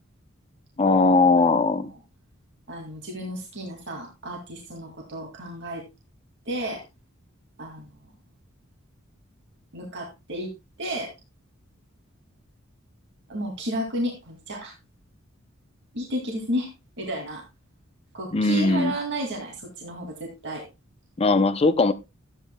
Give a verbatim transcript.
ああ、あの自分の好きなさアーティストのことを考えて、あの向かっていって、もう気楽に「こんにちは、いい天気ですね」みたいな、こうう気張ん。らないじゃない、そっちの方が絶対。まあまあ、そうかも